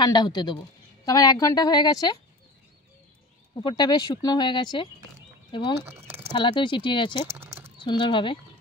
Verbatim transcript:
ঠান্ডা হতে দেবো। তো আমার এক ঘন্টা হয়ে গেছে, উপরটা বেশ শুকনো হয়ে গেছে এবং থালাতেও চিটিয়ে গেছে সুন্দরভাবে।